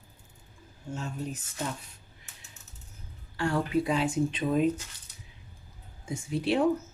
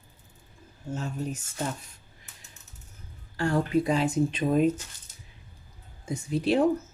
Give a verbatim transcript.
Lovely stuff. I hope you guys enjoyed this video.